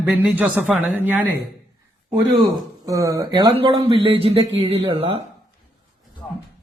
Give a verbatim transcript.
ബെന്നി ജോസഫാണ്. ഞാനേ ഒരു എളംകുളം വില്ലേജിന്റെ കീഴിലുള്ള